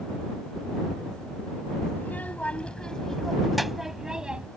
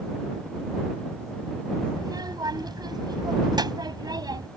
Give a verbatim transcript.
No one because it's got so bad layers.